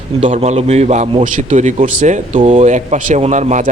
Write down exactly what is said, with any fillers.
ধর্মাবলম্বী বা মসজিদ তৈরি করছে। তো এক পাশে ওনার মাজার